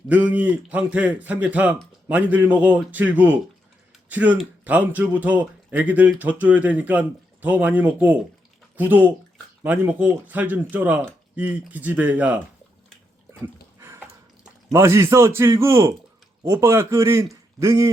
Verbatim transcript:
능이 황태 삼계탕 많이들 먹어 칠구. 칠은 다음 주부터 애기들 젖줘야 되니까 더 많이 먹고 구도 많이 먹고 살 좀 쪄라 이 기집애야. 맛있어 칠구. 오빠가 끓인 능이